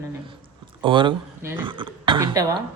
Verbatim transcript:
ఎవరు తింటావా?